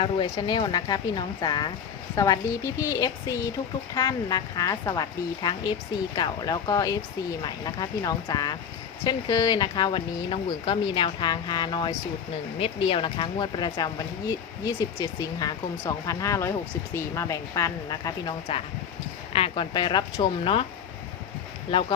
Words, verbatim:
รวยชาแนลนะคะพี่น้องจ๋าสวัสดีพี่พี่ เอฟ ซี ทุกทุกท่านนะคะสวัสดีทั้ง เอฟ ซี เก่าแล้วก็ เอฟ ซี ใหม่นะคะพี่น้องจ๋าเช่นเคยนะคะวันนี้น้องหวึงก็มีแนวทางฮานอยสูตรหนึ่งเม็ดเดียวนะคะงวดประจำวันที่ยี่สิบเจ็ดสิงหาคมสองพันห้าร้อยหกสิบสี่มาแบ่งปันนะคะพี่น้องจ๋าอ่ะก่อนไปรับชมเนาะเราก็